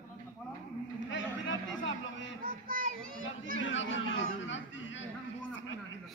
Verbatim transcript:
penalti sab loh, penalti penalti